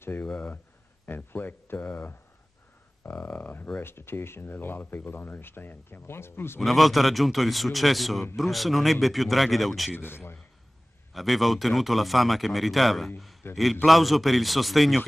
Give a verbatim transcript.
to uh, inflict uh, uh, restitution that a lot of people don't understand. Una volta raggiunto il successo, Bruce non ebbe più draghi da uccidere. Aveva ottenuto la fama che meritava e il plauso per il sostegno che